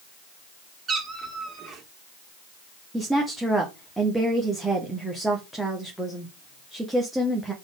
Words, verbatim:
He snatched her up and buried his head in her soft, childish bosom. She kissed him and patted